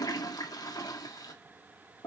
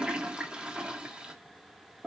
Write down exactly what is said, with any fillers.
(no speech)